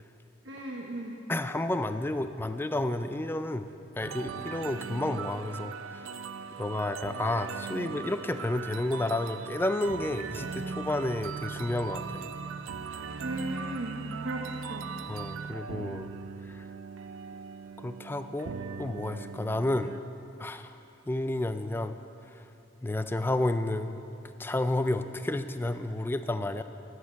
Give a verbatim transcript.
음음. 한 번 만들고 만들다 보면은 일 년은 아니 일 억은 금방 모아. 그래서 너가 약간 '아 수익을 이렇게 벌면 되는구나.'라는 걸 깨닫는 게 이십 대 초반에 되게 중요한 것 같아. 음 그렇겠다. 어 그리고 그렇게 하고 또 뭐가 있을까? 나는 일, 이 년이면 내가 지금 하고 있는 그 창업이 어떻게 될지 난 모르겠단 말이야.